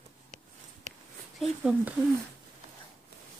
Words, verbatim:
세이번 품